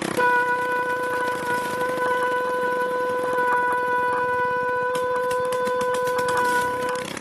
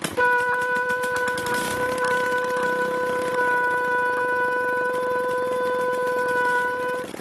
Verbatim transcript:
(no speech)